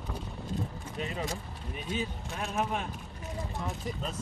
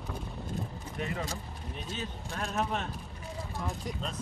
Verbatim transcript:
Zehir Hanım. Nehir, merhaba. Fatih. Nasıl?